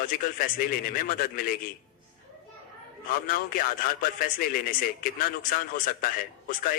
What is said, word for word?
Logical फैसले लेने में मदद मिलेगी। भावनाओं के आधार पर फैसले लेने से कितना नुकसान हो सकता है, उसका